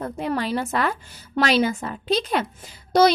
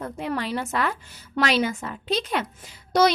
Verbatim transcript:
सकते हैं, minus are minus are, ठीक है। तो